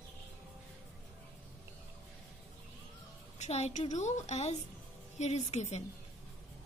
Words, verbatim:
Try to do as here is given.